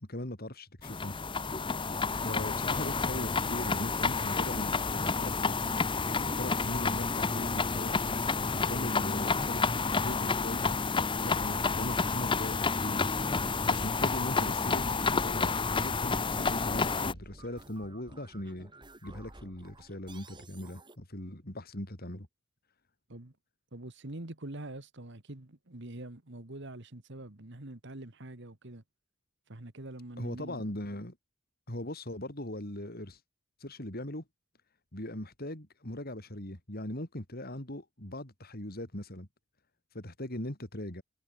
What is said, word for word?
وكمان ما تعرفش تكتبهم. فبصراحة ده تطور كبير إن أنت ممكن بدل ما تستخدم ثلاث سنين إن أنت تعمل رسالة تحديث للداتا مثلا تعمل خمس دقايق تقريبا، بس المفروض إن أنت تستلم الرسالة تكون موجودة عشان ي- يجيبها لك في الرسالة اللي أنت بتعملها أو في البحث اللي أنت هتعمله. طب طب والسنين دي كلها يا اسطى، ما اكيد بي- هي موجودة علشان سبب ان احنا نتعلم حاجة وكده. فاحنا كده لما هو نيجي. طبعا ده- هو بص هو برضه هو الريسيرش اللي بيعمله بيبقى محتاج مراجعة بشرية، يعني ممكن تلاقي عنده بعض التحيزات مثلا فتحتاج ان انت تراجع.